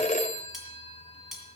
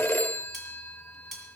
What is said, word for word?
(no speech)